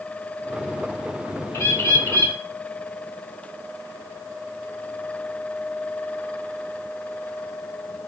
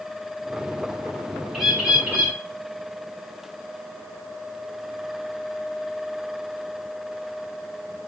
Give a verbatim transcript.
(no speech)